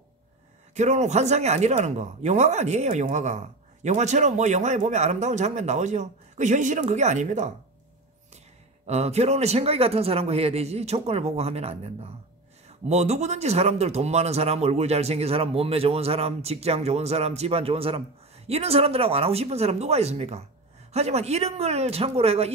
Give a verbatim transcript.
결혼은 환상이 아니라는 거. 영화가 아니에요, 영화가. 영화처럼 뭐 영화에 보면 아름다운 장면 나오죠. 그 현실은 그게 아닙니다. 어, 결혼은 생각이 같은 사람과 해야 되지 조건을 보고 하면 안 된다. 뭐 누구든지 사람들 돈 많은 사람, 얼굴 잘생긴 사람, 몸매 좋은 사람, 직장 좋은 사람, 집안 좋은 사람 이런 사람들하고 안 하고 싶은 사람 누가 있습니까? 하지만 이런 걸 참고로 해가